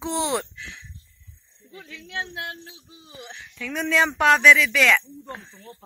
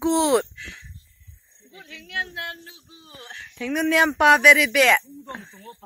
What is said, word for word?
good. Thing niệm pa very bad.